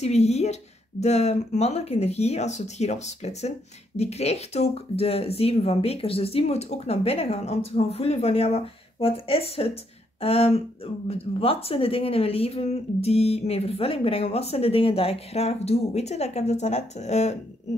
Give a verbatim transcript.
zien we hier de mannelijke energie, als we het hier opsplitsen, die krijgt ook de zeven van bekers. Dus die moet ook naar binnen gaan om te gaan voelen van, ja, wat, wat is het? Um, wat zijn de dingen in mijn leven die mij vervulling brengen? Wat zijn de dingen die ik graag doe? Weet je, dat ik heb dat net uh,